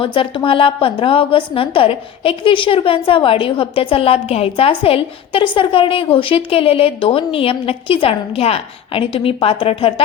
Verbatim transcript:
जर तुम्हाला पंधरा ऑगस्ट नंतर एकवीसशे रुपयांचा वाढीव हप्त्याचा लाभ घ्यायचा असेल तर सरकारने घोषित केलेले दोन नियम नक्की जाणून घ्या आणि तुम्ही पात्र ठरता